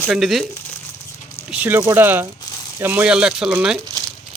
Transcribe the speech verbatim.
Friend ఇది టిష్యూలో కూడా ఎంఓఎల్ ఎక్స్ఎల్ ఉన్నాయి.